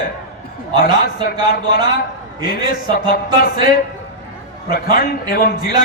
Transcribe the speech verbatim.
और राज्य सरकार द्वारा इन्हें सतहत्तर से प्रखंड एवं जिला